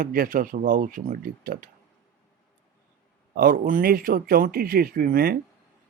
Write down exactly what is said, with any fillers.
जैसा स्वभाव उस समय दिखता था। और उन्नीस सौ चौंतीस ईस्वी में